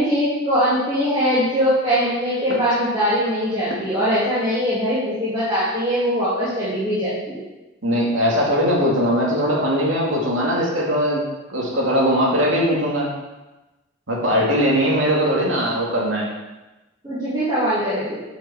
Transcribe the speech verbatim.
चीज कौन सी है जो पहनने के बाद उतारी नहीं जाती? और ऐसा नहीं है भाई, मुसीबत आती है वो वापस चली भी जाती है। नहीं ऐसा थोड़ी ना पूछूंगा, मैं तो थोड़ा पंजाबी में पूछूंगा ना, जिसके थोड़ा उसको थोड़ा घुमा फिरा के ही पूछूंगा। भाई पार्टी लेनी है मेरे को, थोड़ी ना वो करना है। कुछ भी सवाल करे तू।